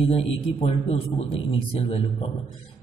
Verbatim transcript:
एक ही पॉइंट पे उसको बोलते हैं इनिशियल वैल्यू प्रॉब्लम।